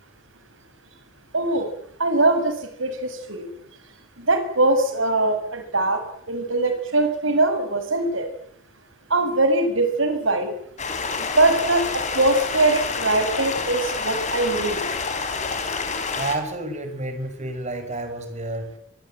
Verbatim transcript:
Oh, I love The Secret History. That was uh, a dark intellectual thriller, wasn't it? A very different vibe, but the atmospheric writing is what I need. Absolutely, it made me feel like I was there.